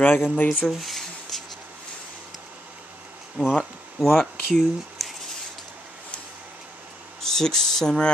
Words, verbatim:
Dragon laser. Watt, Watt Q. Six Samurai.